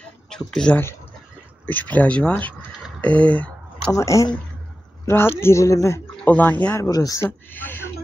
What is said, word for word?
Çok güzel. Üç plaj var. Ee, ama en rahat gerilimi olan yer burası.